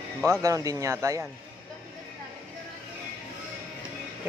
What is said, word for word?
Baka ganun din yata yan.